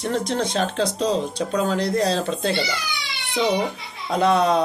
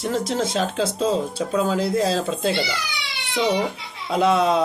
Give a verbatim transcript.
చిన్న చిన్న షార్ట్ కట్స్తో చెప్పడం అనేది ఆయన ప్రత్యేకత. సో అలా